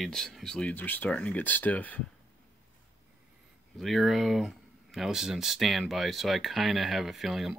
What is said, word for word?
These leads are starting to get stiff. Zero. Now this is in standby, so I kind of have a feeling I'm